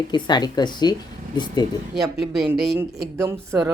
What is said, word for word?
की साडी कशी दिसते ती. ही आपली बेंडिंग एकदम सरळ